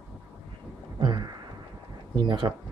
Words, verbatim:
อ่านี่นะครับ